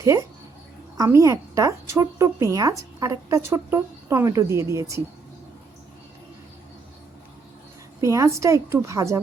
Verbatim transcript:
মধ্যে আমি একটা ছোট্ট পেঁয়াজ আর একটা ছোট্ট টমেটো দিয়ে দিয়েছি। পেঁয়াজটা একটু ভাজা